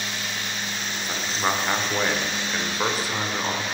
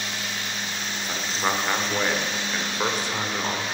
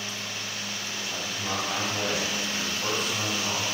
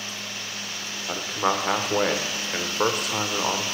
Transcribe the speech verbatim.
About halfway, and first time in